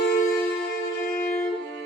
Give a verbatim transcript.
(no speech)